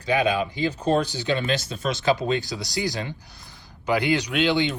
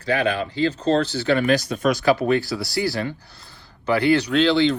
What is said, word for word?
that out. He, of course, is going to miss the first couple weeks of the season, but he is really,